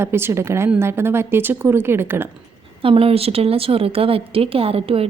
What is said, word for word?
തിളപ്പിച്ചെടുക്കണം. നന്നായിട്ടൊന്ന് വറ്റിച്ച് കുറുകിയെടുക്കണം. നമ്മൾ ഒഴിച്ചിട്ടുള്ള ചൊറുക്ക വറ്റി ക്യാരറ്റുമായിട്ട്